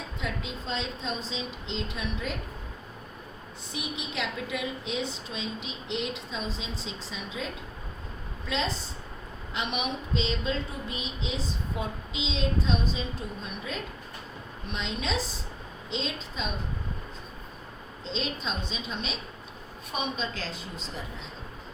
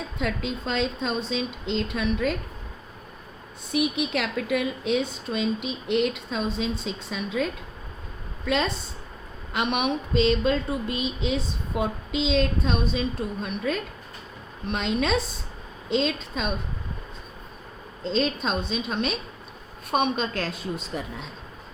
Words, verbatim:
thirty-five thousand eight hundred, C की capital is twenty-eight thousand six hundred, plus amount payable to B is forty-eight thousand two hundred minus eight thousand हमें form का cash use करना है.